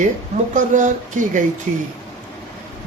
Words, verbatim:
मुकर्रर की गई थी।